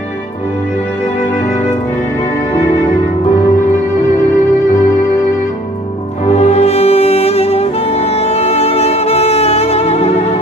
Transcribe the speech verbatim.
(no speech)